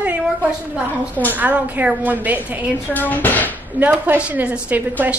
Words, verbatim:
Any more questions about homeschooling? I don't care one bit to answer them. No question is a stupid question.